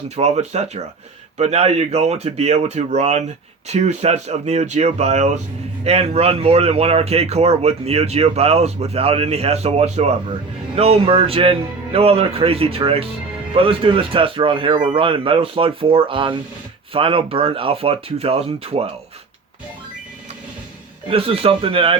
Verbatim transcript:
twelve, et cetera. But now you're going to be able to run two sets of Neo Geo BIOS and run more than one arcade core with Neo Geo BIOS without any hassle whatsoever. No merging, no other crazy tricks. But let's do this test run here. We're running Metal Slug four on Final Burn Alpha two thousand twelve. And this is something that I